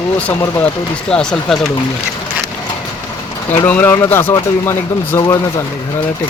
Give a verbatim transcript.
तो समोर बघा तो दिसतो असलफ्याचा डोंगर. त्या डोंगरावरनं तर असं वाटतं विमान एकदम जवळनं चाललंय घराला टेक